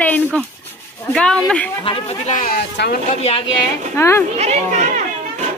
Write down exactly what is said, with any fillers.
है इनको गांव में। हमारे पतीला चावल का भी आ गया है। हाँ